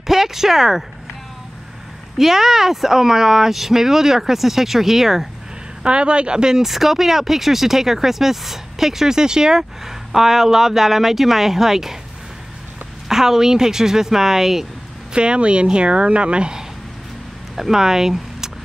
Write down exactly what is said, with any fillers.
Picture. Yes. Oh my gosh. Maybe we'll do our Christmas picture here. I've like been scoping out pictures to take our Christmas pictures this year. I love that. I might do my like Halloween pictures with my family in here, or not my my